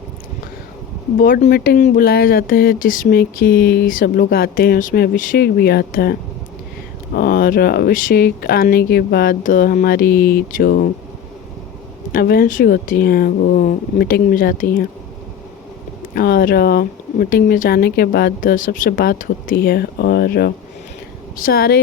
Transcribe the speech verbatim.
Board meeting बुलाया जाता है जिसमें कि सब लोग आते हैं, उसमें अभिषेक भी आता है। और अभिषेक आने के बाद हमारी जो अवंशी होती हैं वो मीटिंग में जाती हैं और मीटिंग में जाने के बाद सबसे बात होती है और सारे